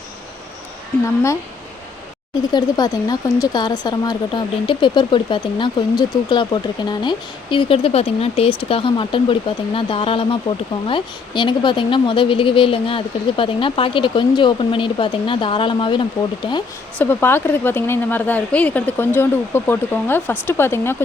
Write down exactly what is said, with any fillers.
நம்ம இதுக்கடுத்து பார்த்திங்கன்னா கொஞ்சம் காரசாரமாக இருக்கட்டும் அப்படின்ட்டு பெப்பர் பொடி பார்த்திங்கன்னா கொஞ்சம் தூக்கலாக போட்டிருக்கேன் நான். இதுக்கடுத்து பார்த்திங்கன்னா டேஸ்ட்டுக்காக மட்டன் பொடி பார்த்திங்கன்னா தாராளமாக போட்டுக்கோங்க. எனக்கு பார்த்திங்கன்னா மொதல் விழுகவே இல்லைங்க. அதுக்கடுத்து பார்த்திங்கன்னா பாக்கெட்டை கொஞ்சம் ஓப்பன் பண்ணிவிட்டு பார்த்திங்கன்னா தாராளமாகவே நான் போட்டுட்டேன். ஸோ இப்போ பார்க்குறதுக்கு பார்த்திங்கன்னா இந்த மாதிரி தான் இருக்கும். இதுக்கடுத்து கொஞ்சோண்டு உப்பு போட்டுக்கோங்க. ஃபஸ்ட்டு பார்த்திங்கன்னா